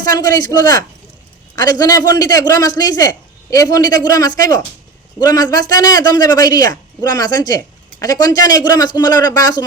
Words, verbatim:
স্নান করে স্কুলে যা আরেকজনে ফোন দিতে গুড়া মাছ লইছে এই ফোন দিতে গুড়া মাছ খাইব গুড়া মাছ বাঁচতা না দম যাবে বাইরিয়া গুড়া মাছ আনছে আচ্ছা কোন চান এই গুড়া মাছ কুমলা বাস